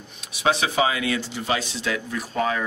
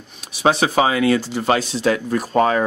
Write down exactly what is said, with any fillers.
specify any of the devices that require